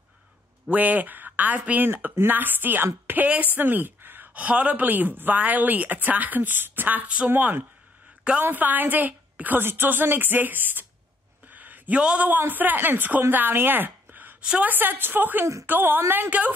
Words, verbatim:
where I've been nasty and personally, horribly, vilely attacked, attacked someone, go and find it, because it doesn't exist. You're the one threatening to come down here. So I said, fucking go on then, go